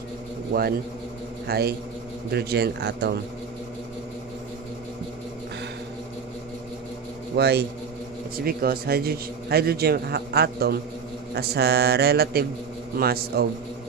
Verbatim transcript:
one hydrogen atom. Why? It's because hydrogen, hydrogen atom has a relative mass of